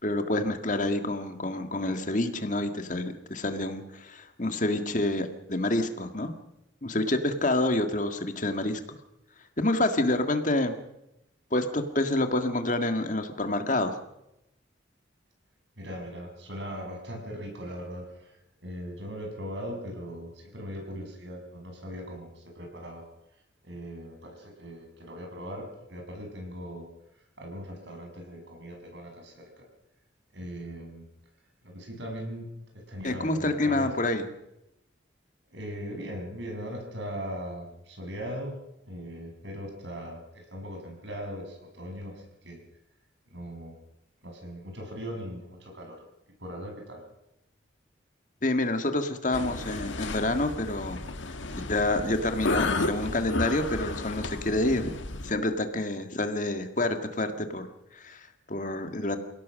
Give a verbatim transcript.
pero lo puedes mezclar ahí con, con- con el ceviche, ¿no? Y te sale, te sale un, un ceviche de mariscos, ¿no? Un ceviche de pescado y otro ceviche de mariscos. Es muy fácil, de repente, pues estos peces los puedes encontrar en, en los supermercados. Mirá, mirá, suena bastante rico, la verdad. Eh, yo no lo he probado, pero siempre me dio curiosidad, no, no sabía cómo se preparaba. Eh, me parece que, que lo voy a probar, porque aparte tengo algunos restaurantes de comida peruana acá cerca. Eh, lo que sí también Eh, tenía ¿cómo está el muchas clima por ganas. ahí? Eh, bien, bien, ahora está soleado, eh, pero está, está un poco templado, es otoño, así que no, no hace ni mucho frío ni, ni mucho calor. ¿Y por allá qué tal? Sí, mira, nosotros estábamos en, en verano, pero ya, ya terminó según un calendario, pero el sol no se quiere ir. Siempre está que sale fuerte, fuerte por, por, durante